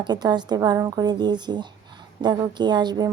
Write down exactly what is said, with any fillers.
তাকে তো আসতে বারণ করে দিয়েছি। দেখো কে আসবে।